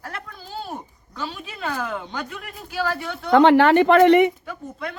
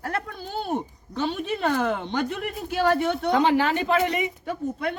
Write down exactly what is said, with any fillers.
અલા પણ હું ગમુજી મજૂરી નું કેવા દો તો તમાર નાની પડેલી તો ભૂપાઈ